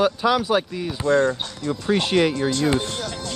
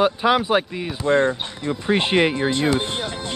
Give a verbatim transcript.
At times like these where you appreciate your youth,